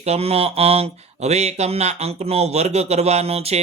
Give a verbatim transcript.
એકમનો અંક. હવે એકમના અંકનો વર્ગ કરવાનો છે.